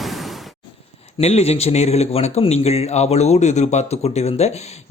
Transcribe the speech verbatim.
நெல்லை junction நேயர்களுக்கு வணக்கம். நீங்கள் ஆவலோடு எதிர்பார்த்து கொண்டிருந்த